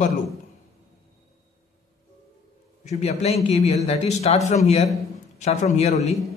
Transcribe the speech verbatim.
for loop. You should be applying K V L, that is start from here, start from here only.